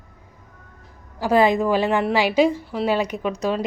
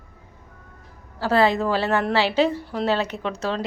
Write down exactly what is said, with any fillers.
അപ്പോൾ ഇതുപോലെ നന്നായിട്ട് ഒന്ന് ഇളക്കി കൊടുത്തുകൊണ്ട്